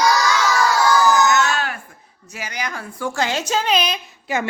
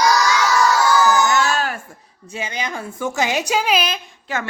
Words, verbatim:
સરસ. જ્યારે આ હંસો કહે છે ને કે અમે